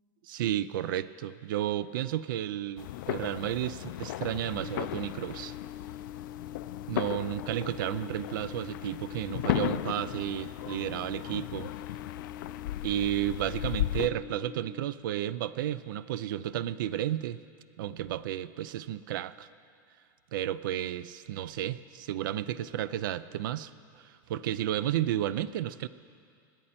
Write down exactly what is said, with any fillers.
Sí, correcto. Yo pienso que el, el Real Madrid es- extraña demasiado a Toni Kroos. No, nunca le encontraron un reemplazo a ese tipo que no fallaba un pase, lideraba el equipo. Y básicamente el reemplazo de Toni Kroos fue Mbappé, una posición totalmente diferente, aunque Mbappé pues es un crack. Pero pues no sé, seguramente hay que esperar que se adapte más, porque si lo vemos individualmente, no es que